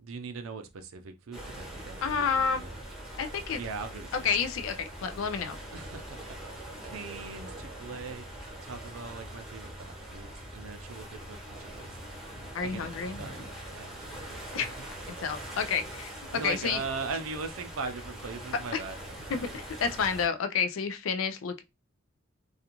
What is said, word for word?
Do you need to know what specific food? Um, I think it's... Yeah, I'll give it. Okay, you see. Okay, let, let me know. Canes, Chick-fil-A, Taco Bell, like my favorite foods. And then she'll look at Are you hungry? I can tell. Okay. Okay, like, so you... Uh, and you listing five different flavors. My bad. That's fine, though. Okay, so you finished look...